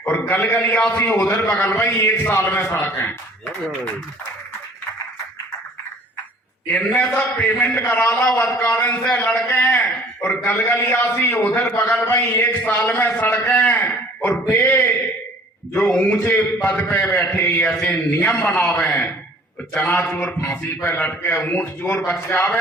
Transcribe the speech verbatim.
और गल गलिया सी उधर बगल भाई एक साल में सड़क है इनने सब पेमेंट करा ला वतकारण से लड़के और गल गलिया सी उधर बगल भाई एक साल में सड़कें और बे जो ऊंचे पद पे बैठे ऐसे नियम बनावे तो चनाचूर फांसी पे लटके ऊंट चोर बच जावे।